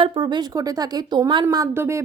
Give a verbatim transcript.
প্রবেশ ঘটে থাকে তোমার মাধ্যমে